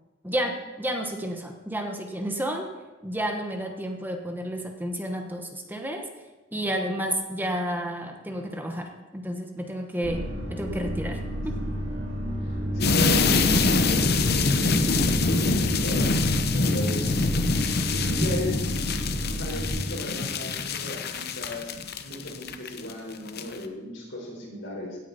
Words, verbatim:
ya, ya no sé quiénes son, ya no sé quiénes son, ya no me da tiempo de ponerles atención a todos ustedes y además ya tengo que trabajar, entonces me tengo que, me tengo que retirar. Muchas músicas igual, ¿no? Muchas cosas similares.